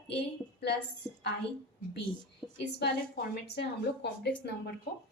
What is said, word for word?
ए plus आई B, इस वाले format से हम लोग कॉम्प्लेक्स नंबर को